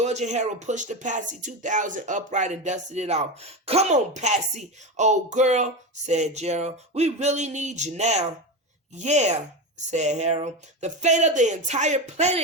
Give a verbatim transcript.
Georgia Herald pushed the Patsy two thousand upright and dusted it off. Come on, Patsy, old girl, said Gerald. We really need you now. Yeah, said Harold. The fate of the entire planet